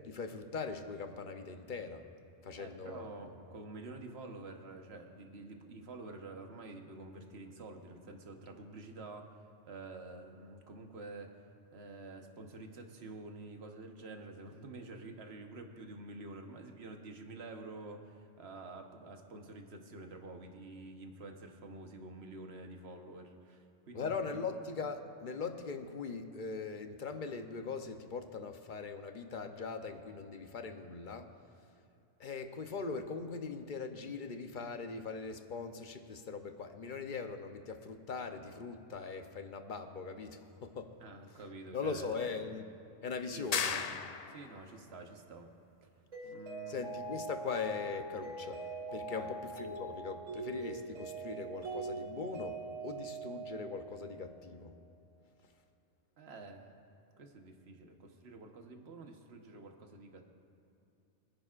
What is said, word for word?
li fai fruttare ci puoi campare una vita intera facendo... Eh, però con un milione di follower, cioè i, i, i follower ormai li puoi convertire in soldi, nel senso tra pubblicità, eh, comunque eh, sponsorizzazioni, cose del genere, secondo me ci arri arrivi pure più di un milione, ormai si pigliano diecimila euro a, a sponsorizzazione tra pochi di influencer famosi con un milione di follower. Quindi... Però nell'ottica nell in cui eh, entrambe le due cose ti portano a fare una vita agiata in cui non devi fare nulla, eh, con i follower comunque devi interagire, devi fare, devi fare le sponsorship, queste robe qua. Il milione di euro non metti a fruttare, ti frutta e fai il nababbo, capito? Ah, ho capito. Non lo so, è, è una visione. Sì, no, ci sta, ci sta. Mm. Senti, questa qua è caruccia, perché è un po' più filosofica. Preferiresti costruire qualcosa di buono o distruggere qualcosa di cattivo? Eh, questo è difficile. Costruire qualcosa di buono o distruggere qualcosa di cattivo?